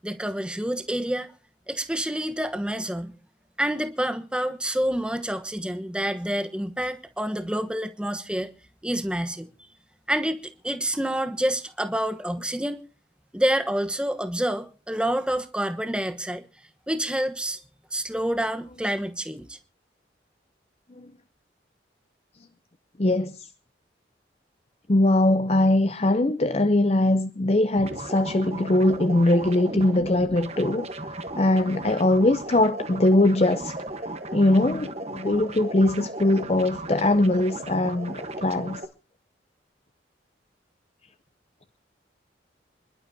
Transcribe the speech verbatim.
They cover huge area, especially the Amazon, and they pump out so much oxygen that their impact on the global atmosphere is massive. And it, it's not just about oxygen, they are also absorb a lot of carbon dioxide, which helps slow down climate change. Yes. Wow, I hadn't realized they had such a big role in regulating the climate too. And I always thought they would just, you know, go to places full of the animals and plants.